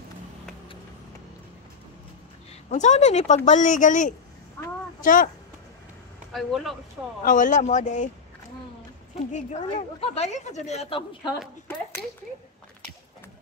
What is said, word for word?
Unsa na ni pagbali gali? Ah, cha. Ay wala siya. Ah, wala mo day. Hmm. Sige, go na. Kadayo ka dyan yata mo yan.